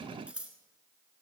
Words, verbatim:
(no speech)